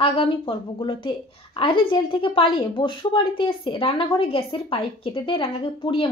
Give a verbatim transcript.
আগামী পর্বগুলোতে। আয়রা জেল থেকে পালিয়ে বস্যু বাড়িতে এসে রান্নাঘরে গ্যাসের পাইপ কেটে দেয় রানাকে পুড়িয়ে